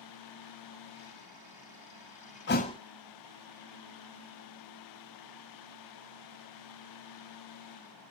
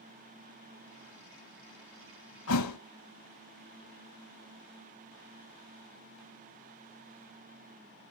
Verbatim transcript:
(no speech)